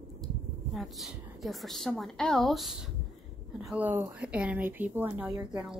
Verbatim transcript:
That's good for someone else. And hello, anime people. I know you're gonna